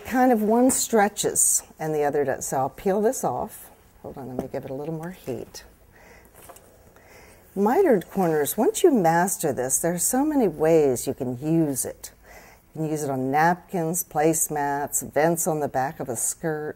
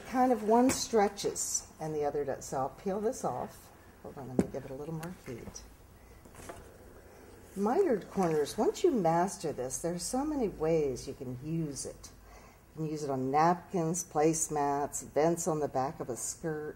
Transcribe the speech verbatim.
kind of one stretches and the other does. So I'll peel this off. Hold on, let me give it a little more heat. Mitered corners, once you master this, there are so many ways you can use it. You can use it on napkins, placemats, vents on the back of a skirt.